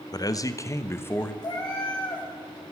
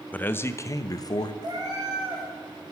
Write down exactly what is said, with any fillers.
But as he came before